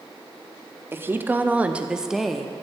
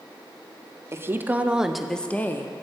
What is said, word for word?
If he'd gone on to this day,